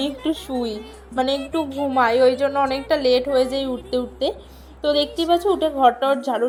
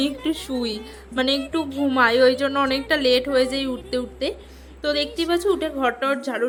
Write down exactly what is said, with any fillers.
একটু শুই, মানে একটু ঘুমাই, ওই জন্য অনেকটা লেট হয়ে যায় উঠতে উঠতে। তো দেখতেই পাচ্ছ উঠে ঘরটা ঝাড়ু